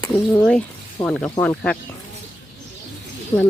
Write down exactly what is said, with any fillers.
เฮ้ยห่อนกับห่อนคักมัน